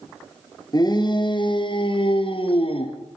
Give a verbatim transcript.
Ooh.